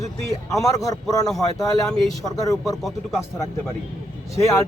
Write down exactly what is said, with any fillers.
যদি আমার ঘর পোড়ানো হয় তাহলে আমি এই সরকারের উপর কতটুকু আস্থা রাখতে পারি সেই